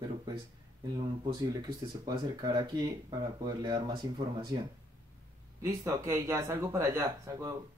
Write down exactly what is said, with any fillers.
pero pues en lo posible que usted se pueda acercar aquí para poderle dar más información. Listo, ok, ya salgo para allá, salgo